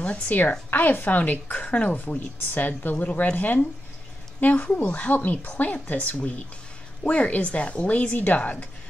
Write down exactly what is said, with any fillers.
Let's see here. I have found a kernel of wheat, said the little red hen. Now who will help me plant this wheat? Where is that lazy dog?